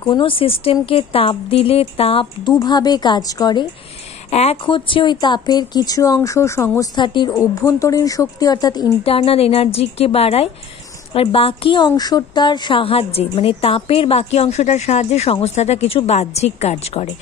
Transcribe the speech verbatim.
কোনো সিস্টেমকে তাপ দিলে তাপ দুভাবে কাজ করে। এক হচ্ছে ওই তাপের কিছু অংশ সংস্থাটির অভ্যন্তরীণ শক্তি অর্থাৎ ইন্টারনাল এনার্জিকে বাড়ায়, আর বাকি অংশটার সাহায্যে মানে তাপের বাকি অংশটার সাহায্যে সংস্থাটা কিছু বাহ্যিক কাজ করে।